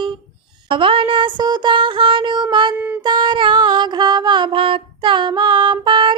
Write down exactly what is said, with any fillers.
पवन सुत हनुमंत राघव भक्त मां